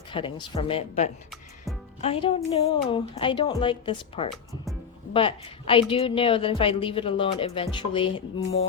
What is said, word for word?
cuttings from it, but I don't know. I don't like this part. But I do know that if I leave it alone, eventually more